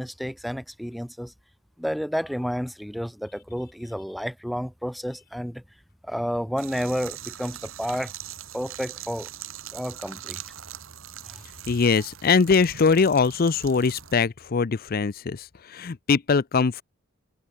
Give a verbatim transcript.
mistakes and experiences. That, that reminds readers that a growth is a lifelong process and uh, one never becomes the part perfect for or complete. Yes, and their story also show respect for differences. People come